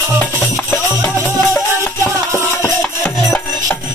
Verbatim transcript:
(no speech)